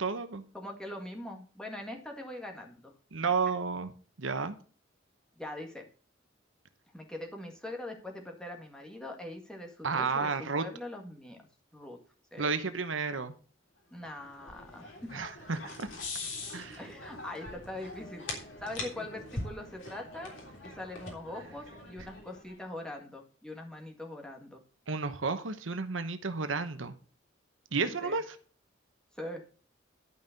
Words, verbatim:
todo. Como que lo mismo. Bueno, en esta te voy ganando. No, ya. Ya, dice. Me quedé con mi suegra después de perder a mi marido e hice de su ah, de su Ruth. pueblo los míos. Ruth. ¿Sí? Lo dije primero. Nah. Ay, esto está difícil. ¿Sabes de cuál versículo se trata? Y salen unos ojos y unas cositas orando. Y unas manitos orando. Unos ojos y unas manitos orando. ¿Y eso sí. nomás? Sí.